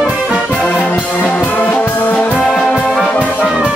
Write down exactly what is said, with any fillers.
(no speech)